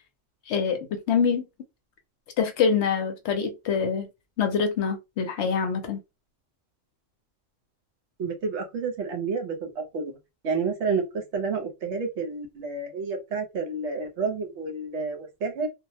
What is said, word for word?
آآ بتنمّي في تفكيرنا، في طريقة نظرتنا للحياة عامةً. بتبقى قصص الأنبياء بتبقى قدوة، يعني مثلًا القصة اللي أنا قُلتها لِك ال هي بتاعة ال الراهب وال والساحر